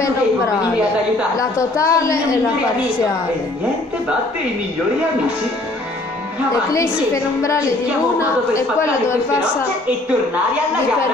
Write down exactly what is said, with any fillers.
la totale e la parziale. Niente batte i migliori amici. L'eclissi penombrale di luna è quella dove passa e tornare alla gara.